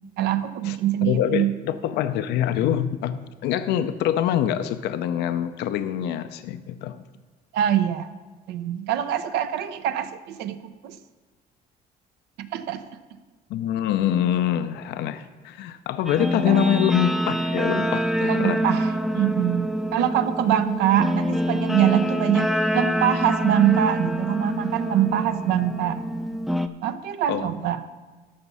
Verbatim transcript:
Kalau aku bikin Aduh, sendiri. tapi tetep aja kayak aduh, ak enggak aku terutama nggak suka dengan keringnya sih, gitu. Oh iya, kering. Kalau nggak suka kering, ikan asin bisa dikukus. Mmm, aneh. Apa berarti tadi namanya lempah ya? Lempah kerang. Lempah, mhm. Kalau kamu ke Bangka, nanti sepanjang jalan tuh banyak lempah khas Bangka gitu, rumah makan lempah khas Bangka. Mampirlah Oh. coba.